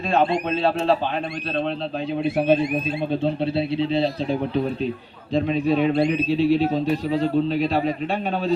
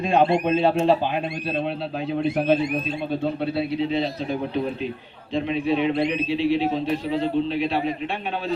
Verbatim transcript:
आपोआप पडलेला आपल्याला पाहायला मिळतं रवळनाथ बायजेवाडी संघाचे जसे क्रमांक दोन परिधान केलेले चटईपट्टीवरती. जर्मनीचे रेड व्हॅलेट केली गेली कोणत्याही सोलाचं गुण न घेता आपल्या क्रीडांगणामध्ये